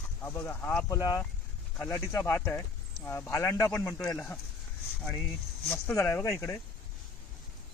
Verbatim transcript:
हा बघा, हा आपला खलाटीचा भात आहे, भालांडा पण म्हणतो याला, आणि मस्त झालाय बघा इकडे.